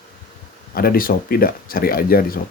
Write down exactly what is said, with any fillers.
Ada di Shopee dah, cari aja di Shopee.